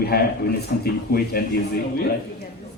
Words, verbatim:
We had when it's something quick and easy. Right?